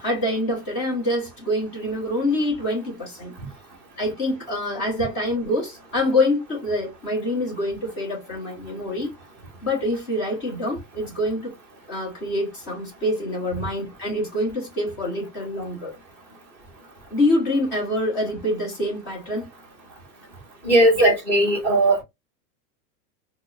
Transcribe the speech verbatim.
At the end of the day, I'm just going to remember only twenty percent. I think uh, as the time goes, I'm going to, the, my dream is going to fade up from my memory. But if we write it down, it's going to uh, create some space in our mind and it's going to stay for little longer. Do you dream ever uh, repeat the same pattern? Yes, actually, uh,